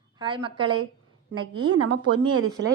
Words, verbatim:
hi மக்களே, இன்றைக்கி நம்ம பொன்னி அரிசியில்